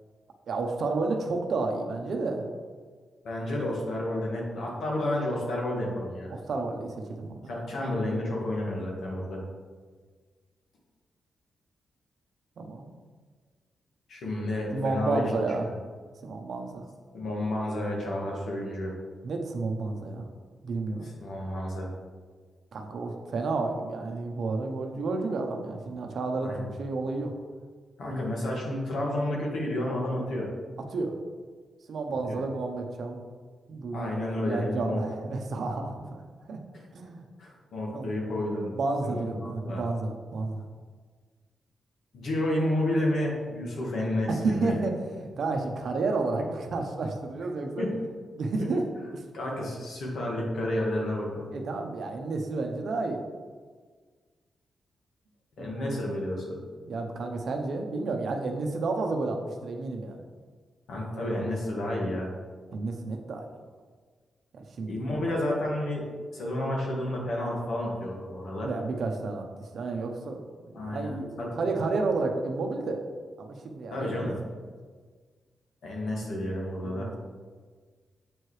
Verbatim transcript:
Ya Osterwolde çok daha iyi bence de. Bence de Osterwolde net. Hatta burada bence Osterwolde yapalım ya. Osterwolde'yi seçelim abi. Ch- Chamberlain de çok oynamıyor zaten burada. Tamam. Şimdi Simon fena bir Banza şey ya. çıkıyor. Simon Banza. Simon Banza ve Çağlar Söyüncü. Net Simon Banza ya. Bilmiyorum. Simon Banza. Kanka o fena yani bu arada golcü, golcü bir adam yani. Şimdi Çağlar'ın çok şey olayı yok. Kanka mesela şimdi Trabzon'da kötü gidiyor ama adam atıyor. Atıyor. Simon Banza ve Muhammed Can. Bu aynen öyle. Can mesela. Noktayı koydum. Banza diyorum. Banza. Banza. Ciro Immobile mi? Yusuf En-Nesyri mi? Daha işte kariyer olarak karşılaştırıyoruz yoksa. Kanka Süper Lig kariyerlerine bakalım. E tamam ya En-Nesyri bence daha iyi. En-Nesyri mi diyorsun? Ya kanka sence bilmiyorum yani En-Nesyri daha fazla gol atmıştır eminim yani. Ha, tabii En-Nesyri daha iyi ya. En-Nesyri net daha iyi. Yani şimdi Immobile zaten bir sezona başladığında penaltı falan atıyor oralar. Yani birkaç tane attı işte yani yoksa aynen. Yani, kariyer, kariyer olarak Immobile de ama şimdi yani. Tabii canım. En-Nesyri diyorum burada da.